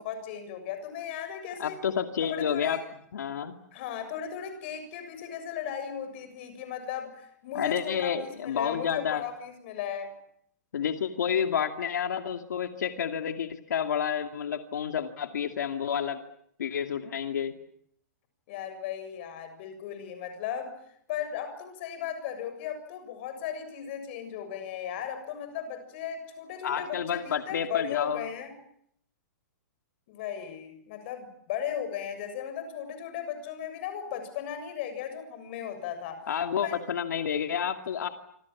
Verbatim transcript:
बहुत चेंज हो गया। तुम्हें याद है कैसे अब तो सब चेंज थोड़े हो गया थोड़े, अब। हाँ। हाँ थोड़े थोड़े केक के पीछे कैसे लड़ाई होती थी कि मतलब मुझे अरे छोटा पीस मिला है, बहुत मुझे ज्यादा। बड़ा पीस मिला है। तो जैसे कोई भी बांटने आ रहा तो उसको वे चेक करते थे कि इसका बड़ा है, मतलब कौन सा बड़ा पीस है, हम वो वाला पीस उठाएंगे। यार वही यार बिल्कुल ही मतलब। पर अब तुम सही बात कर रहे हो कि अब तो बहुत सारी चीजें चेंज हो गई हैं यार। अब तो मतलब बच्चे, छोटे छोटे आजकल बच्चे बस भी इतने पटरे पर बड़े हो जाओ। गए हैं। वही मतलब बड़े हो गए हैं, जैसे मतलब छोटे छोटे बच्चों में भी ना वो बचपना नहीं रह गया जो हम में होता था। आप वो पर बचपना नहीं रह गया, आप तो आप